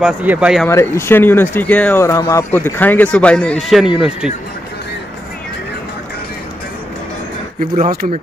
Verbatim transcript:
पास ये भाई हमारे एशियन यूनिवर्सिटी के हैं और हम आपको दिखाएंगे सुबह एशियन यूनिवर्सिटी। ये पूरे हॉस्टल में